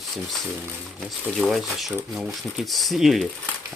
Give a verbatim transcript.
цим сильно. Я сподіваюся, що наушники цілі.